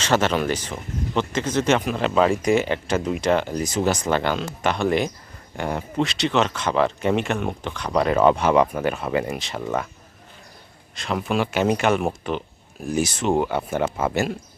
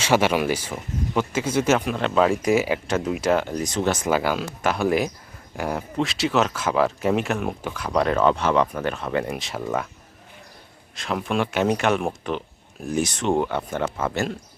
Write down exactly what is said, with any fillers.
সাধারণ লিচু। প্রত্যেকে যদি আপনারা বাড়িতে একটা দুইটা লিচু গাছ লাগান তাহলে পুষ্টিকর খাবার, কেমিক্যাল মুক্ত খাবারের অভাব আপনাদের হবে না ইনশাল্লাহ। সম্পূর্ণ কেমিক্যাল মুক্ত লিচু আপনারা পাবেন